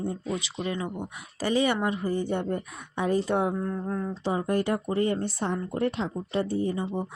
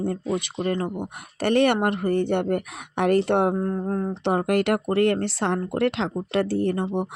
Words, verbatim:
আমি পোচ করে নেব, তাহলেই আমার হয়ে যাবে। আর এই তরকারিটা করেই আমি স্নান করে ঠাকুরটা দিয়ে নেব।